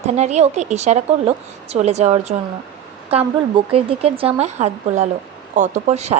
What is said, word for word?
মাথা নাড়িয়ে ওকে ইশারা করলো চলে যাওয়ার জন্য। কামরুল বুকের দিকের জামায় হাত বোলালো, অতপর